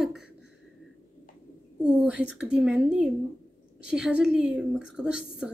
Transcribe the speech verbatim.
وحيت قديم عني شي حاجه اللي ما كتقدرش تستغرب